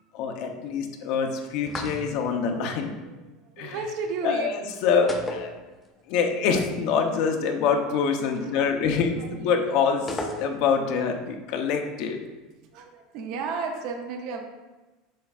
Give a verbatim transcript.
or at least Earth's future is on the line. How much did you Uh, read? so yeah, it's not just about personal journeys, but also about uh, the collective. Yeah, it's definitely a